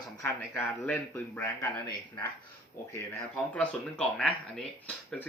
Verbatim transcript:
สำคัญในการเล่นปืนแบงก์กันนั่นเองนะโอเคนะครับพร้อมกระสุนหนึ่งกล่องนะอันนี้เป็น